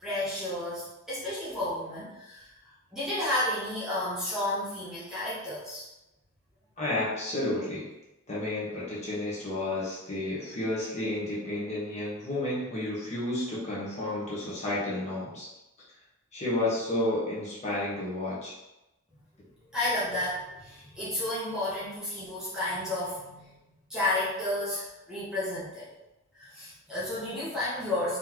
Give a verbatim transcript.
pressures, especially for women, didn't have any um, strong female characters. Oh, absolutely. The main protagonist was the fiercely independent young woman who refused to conform to societal norms. She was so inspiring to watch. I love that. It's so important to see those kinds of characters represented. Uh, So, did you find yourself